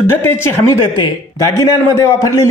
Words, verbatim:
शुद्धतेची हमी देते. दागिन्यांमध्ये वापरलेली